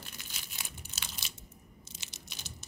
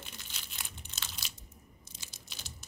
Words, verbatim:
(no speech)